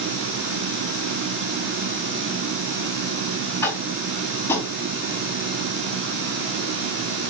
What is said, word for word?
(no speech)